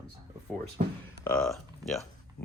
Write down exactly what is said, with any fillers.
of force. Uh, yeah.